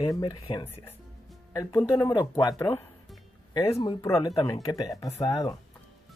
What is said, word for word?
emergencias. El punto número cuatro es muy probable también que te haya pasado.